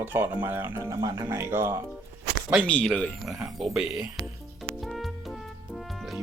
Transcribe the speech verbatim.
ถอดออกมาแล้วนะน้ำมันข้างในก็ไม่มีเลยนะฮะโบเบ๋